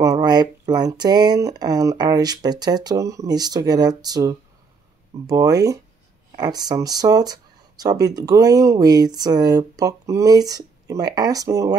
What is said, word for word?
unripe plantain and Irish potato mixed together to boil. Add some salt. So I'll be going with uh, pork meat. You might ask me why